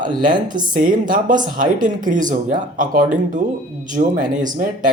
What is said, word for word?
length same था, बस height increase हो गया अकॉर्डिंग टू जो मैंने इसमें